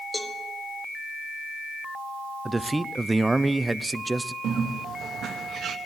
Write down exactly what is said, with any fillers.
A defeat of the army had suggested